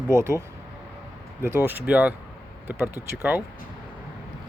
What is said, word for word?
боту, для того, щоб я тепер тут чекав.